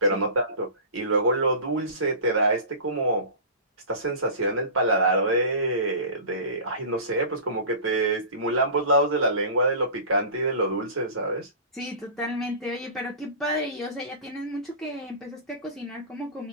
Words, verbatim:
pero no Sí. tanto. Y luego lo dulce te da este como, esta sensación en el paladar de, de, ay, no sé, pues como que te estimula ambos lados de la lengua, de lo picante y de lo dulce, ¿sabes? Sí, totalmente. Oye, pero qué padre, y o sea, ya tienes mucho que empezaste a cocinar como comida